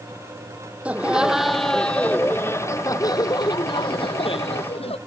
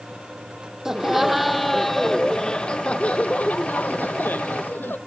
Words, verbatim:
Oh, yeah.